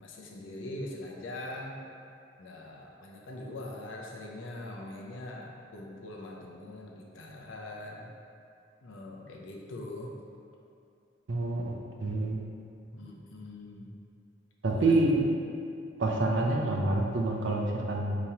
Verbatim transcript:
Masih sendiri, masih lajang, nggak banyakan di luar, seringnya mainnya kumpul sama temen, gitaran, eh, kayak gitu. Oh, oke. Mm-mm. Tapi pasangannya nggak marah tuh bang kalau misalkan